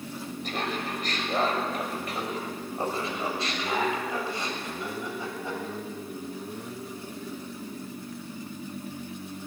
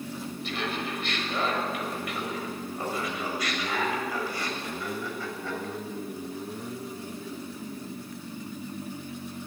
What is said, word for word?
(no speech)